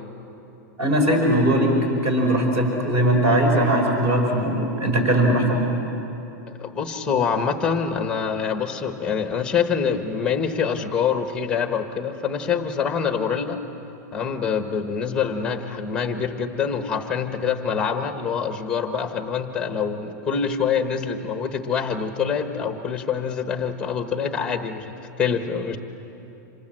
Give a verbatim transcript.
انا سايب الموضوع ليك، اتكلم براحتك زي ما انت عايز، انا عايز اخد رايك في الموضوع، انت اتكلم براحتك. بص هو عامة أنا يعني بص يعني أنا شايف إن بما إن في أشجار وفي غابة وكده، فأنا شايف بصراحة إن الغوريلا تمام ب- ب- بالنسبة لإنها حجمها كبير جدا، وحرفيا أنت كده في ملعبها اللي هو أشجار بقى، فاللي هو أنت لو كل شوية نزلت موتت واحد وطلعت، أو كل شوية نزلت أخدت واحد وطلعت، عادي مش هتختلف.